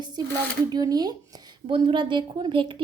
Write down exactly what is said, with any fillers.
এসেছি blog video নিয়ে। বন্ধুরা দেখুন ভেটকি